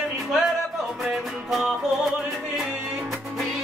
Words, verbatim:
Mi cuerpo prenda por ti.